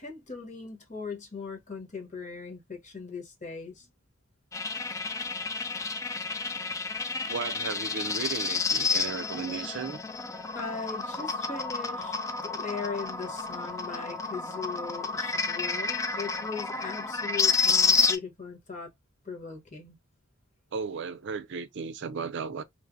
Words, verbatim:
tend to lean towards more contemporary fiction these days. What have you been reading lately? Any recommendation? I just finished There in the Sun by Kazuo Ishiguro. It was absolutely beautiful and thought provoking. Oh, I've heard great things about that one.